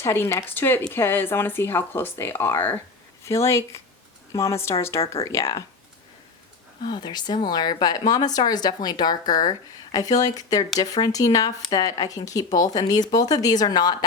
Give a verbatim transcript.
teddy next to it because I want to see how close they are. I feel like Mama Star is darker. Yeah. Oh, they're similar, but Mama Star is definitely darker. I feel like they're different enough that I can keep both, and these both of these are not